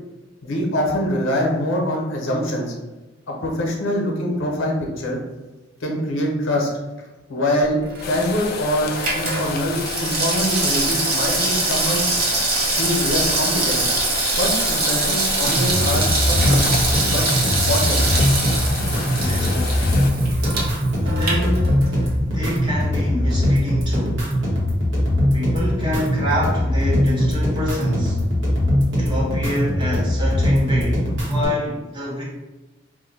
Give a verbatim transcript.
We often rely more on assumptions. A professional looking profile picture can create trust, while casual or informal, informal images might make someone feel less competent. First impressions often are subtle but important. Mm, they can be misleading too. People can craft their digital presence to appear a certain way, while the